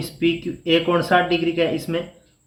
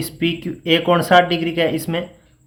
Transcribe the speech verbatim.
इस P Q A कोण साठ डिग्री का है, इसमें